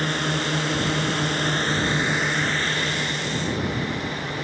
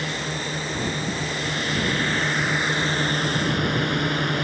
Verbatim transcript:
(no speech)